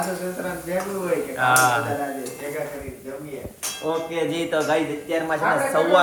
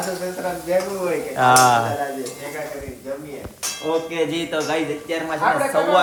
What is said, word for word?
okay જી, તો guys અત્યારમાં છે ને સવા